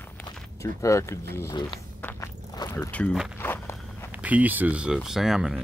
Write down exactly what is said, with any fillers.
two packages of, or two pieces of salmon in